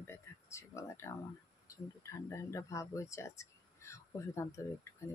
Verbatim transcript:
ব্যথা করছে গলাটা আমার, প্রচণ্ড ঠান্ডা ঠান্ডা ভাব হয়েছে আজকে, ওষুধ আনতে হবে একটুখানি।